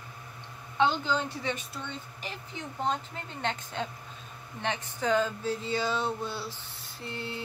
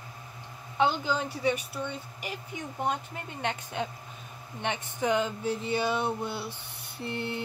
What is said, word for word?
I will go into their stories if you want. Maybe next ep next uh, video we'll see.